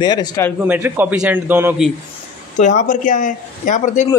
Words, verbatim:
There stoichiometric coefficient दोनों की। तो यहाँ पर क्या है, यहाँ पर देख लो